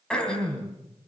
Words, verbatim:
(no speech)